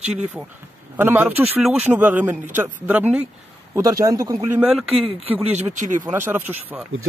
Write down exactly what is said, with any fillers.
التليفون انا ما عرفتوش في الاول شنو باغي مني، ضربني ودرت عنده كنقول لي مالك، كيقول لي جبت التليفون، اش عرفتو شفار.